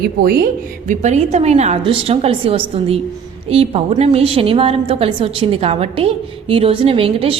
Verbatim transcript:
తొలగిపోయి విపరీతమైన అదృష్టం కలిసి వస్తుంది. ఈ పౌర్ణమి శనివారంతో కలిసి వచ్చింది కాబట్టి ఈ రోజున వెంకటేశ్వర